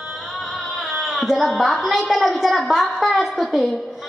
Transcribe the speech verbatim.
ज्याला बाप नाही त्याला विचारा बाप काय असतो ते.